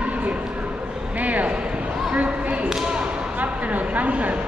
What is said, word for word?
Male, Group B, Optional Counter.